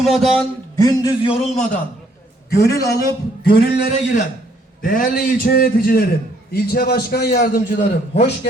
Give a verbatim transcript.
Yorulmadan, gündüz yorulmadan, gönül alıp gönüllere giren değerli ilçe yöneticilerim, ilçe başkan yardımcılarım, hoş geldiniz.